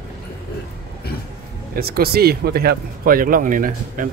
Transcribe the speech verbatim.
เอสโกซี่ว่าแต่ครับพออยากลองอันนี้นะ